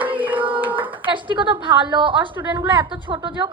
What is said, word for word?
tasty কত ভালো, আর স্টুডেন্টগুলো এত ছোট যে